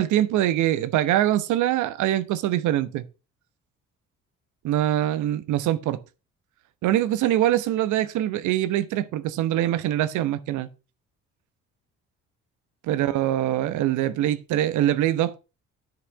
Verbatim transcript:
el tiempo de que para cada consola hayan cosas diferentes. No, no son port. Lo único que son iguales son los de Xbox y Play tres porque son de la misma generación, más que nada. Pero el de Play tres, el de Play dos